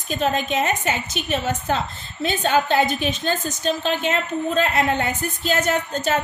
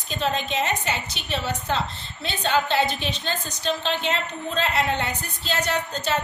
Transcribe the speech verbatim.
के द्वारा क्या है, शैक्षिक व्यवस्था मीन्स आपका एजुकेशनल सिस्टम का क्या है, पूरा एनालिसिस किया जा, जाता